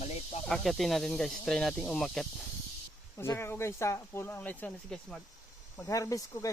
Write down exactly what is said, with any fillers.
Akyatin natin guys, try natin umakyat. Masaka ko guys sa puno ang lightstone guys, mag mag harvest ko guys.